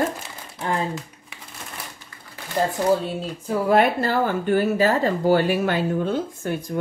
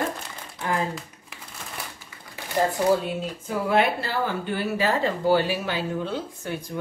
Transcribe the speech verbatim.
and that's all you need. So right now I'm doing that. I'm boiling my noodles, so it's